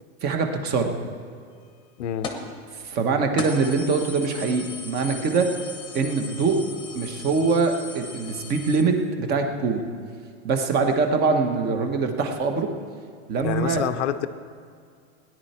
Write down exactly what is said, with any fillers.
في حاجه بتكسره. امم فمعنى كده ان اللي انت قلته ده مش حقيقي، معنى كده ان الضوء مش هو السبيد ليميت بتاع الكون. بس بعد كده طبعا الراجل ارتاح في قبره يعني لما مثلا حالة